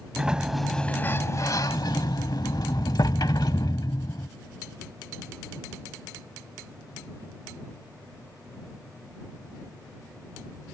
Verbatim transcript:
(no speech)